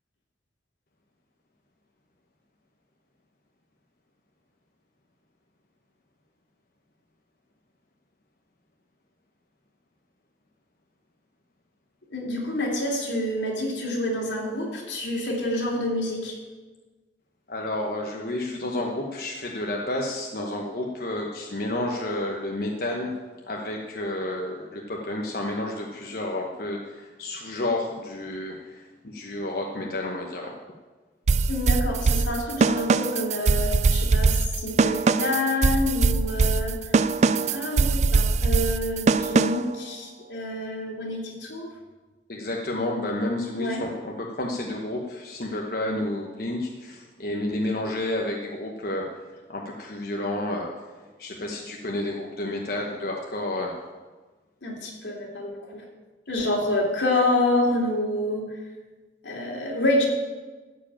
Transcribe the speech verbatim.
Du coup, Mathias, tu m'as dit que tu jouais dans un groupe. Tu fais quel genre de musique? Alors, euh, je, oui, je suis dans un groupe, je fais de la basse dans un groupe euh, qui mélange euh, le métal avec euh, le pop-punk. C'est un mélange de plusieurs un peu sous-genres du, du rock metal, on va dire. D'accord, ça serait un truc genre un peu comme, euh, je sais pas, Simple Plan ou euh, ah oui, enfin, euh, Blink, euh, cent quatre-vingt-douze. Exactement, bah même si- oui, si Ouais. on, on peut prendre ces deux groupes, Simple Plan ou Blink, et les mélanger avec des groupes euh, un peu plus violents. euh, je sais pas si tu connais des groupes de métal ou de hardcore. euh, Un petit peu, mais pas beaucoup. Genre euh, Korn ou euh, Rage